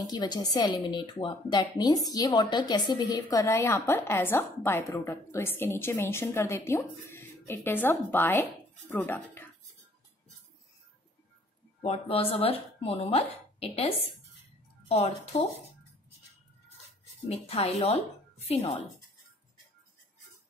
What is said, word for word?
की वजह से एलिमिनेट हुआ। दैट मीन्स ये वाटर कैसे बिहेव कर रहा है यहाँ पर, एज अ बाय प्रोडक्ट। तो इसके नीचे मेंशन कर देती हूँ, it is a by product. What was our monomer? It is ortho मिथाइलॉल phenol.